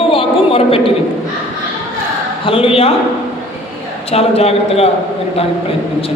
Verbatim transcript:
వాక్కు మొరపెట్టిరి. హల్లెలూయా. చాలా జాగ్రత్తగా వినడానికి ప్రయత్నించండి.